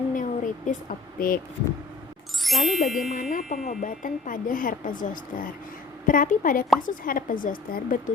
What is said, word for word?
neuritis optik. Lalu bagaimana pengobatan pada herpes zoster? Terapi pada kasus herpes zoster bertujuan